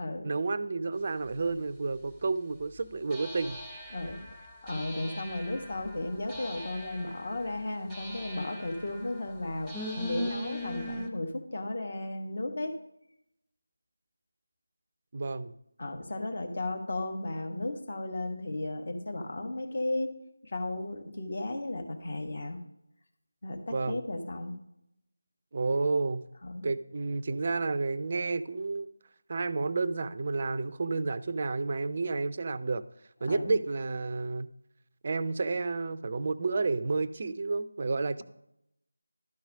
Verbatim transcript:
ờ. Nấu ăn thì rõ ràng là phải hơn, rồi vừa có công, vừa có sức, lại vừa có tình. Ừ. Ờ, rồi xong rồi nước xong thì em nhớ cái đầu tôi em bỏ ra ha, xong cái em bỏ cà chua với thơm vào ừ. để nấu tầm khoảng mười phút cho nó ra nước ấy. Vâng. Ờ, sau đó là cho tôm vào, nước sôi lên thì uh, em sẽ bỏ mấy cái rau chi giá với lại bạc hà vào, rồi tắt vâng. bếp là xong. Ồ, ờ. cái chính ra là cái nghe cũng hai món đơn giản nhưng mà làm thì cũng không đơn giản chút nào, nhưng mà em nghĩ là em sẽ làm được, và ờ. nhất định là em sẽ phải có một bữa để mời chị chứ không phải gọi là